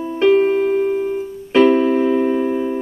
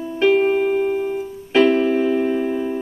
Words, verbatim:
(no speech)